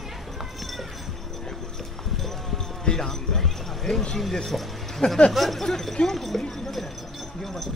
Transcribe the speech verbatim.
変身ですわ。基本ここに行くだけだよ。基本場所。